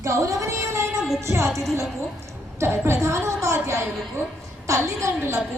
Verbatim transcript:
గౌరవనీయులైన ముఖ్య అతిథులకు, ప్రధానోపాధ్యాయులకు, తల్లిదండ్రులకు,